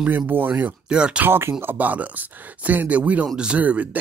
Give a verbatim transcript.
being born here. They are talking about us, saying that we don't deserve it.